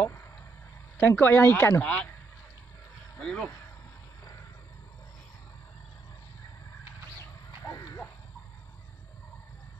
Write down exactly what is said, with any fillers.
Cangkok yang ikan tu. Bagi dulu.